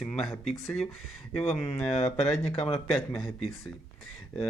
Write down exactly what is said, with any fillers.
мегапікселів і передня камера п'ять мегапікселів.